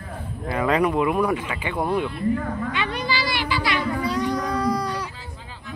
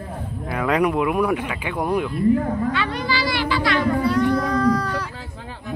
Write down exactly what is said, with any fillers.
Lain burung nó deteknya ngomong yuk.